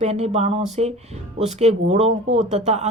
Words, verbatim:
पहने बाणों से उसके घोड़ों को तथा